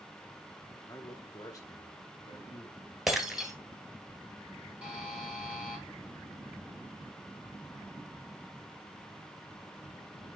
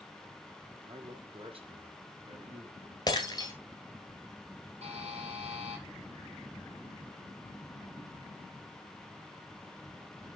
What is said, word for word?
I look blessed.